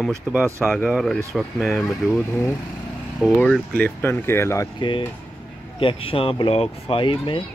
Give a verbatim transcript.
मुश्तबा सागर और इस वक्त मैं मौजूद हूँ ओल्ड क्लिफ्टन के इलाके कैक्शा ब्लॉक फाइव में।